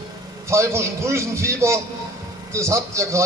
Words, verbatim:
pfeiferschen Drüsenfieber, das habt ihr gerade